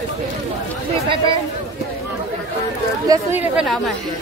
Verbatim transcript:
Sweet pepper. Let's leave it for now, man.